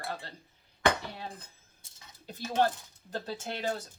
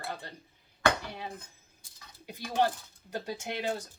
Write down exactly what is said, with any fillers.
oven. And if you want the potatoes